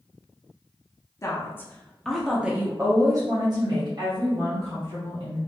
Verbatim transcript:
Sides. I thought that you always wanted to make everyone comfortable in the